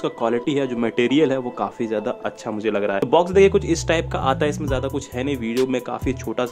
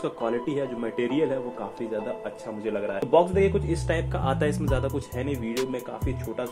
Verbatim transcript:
का क्वालिटी है, जो मटेरियल है वो काफी ज्यादा अच्छा मुझे लग रहा है। बॉक्स देखिए कुछ इस टाइप का आता है, इसमें ज्यादा कुछ है नहीं, वीडियो में काफी छोटा